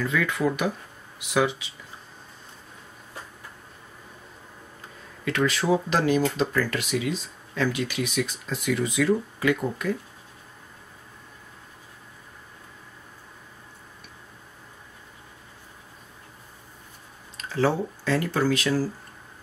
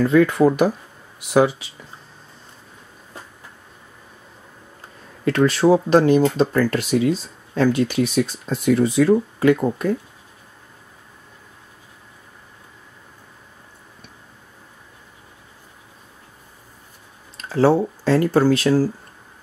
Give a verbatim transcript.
and wait for the search. It will show up the name of the printer series M G three six zero zero. Click OK. Allow any permission